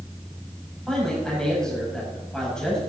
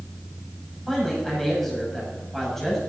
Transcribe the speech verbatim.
Finally, I may observe that while just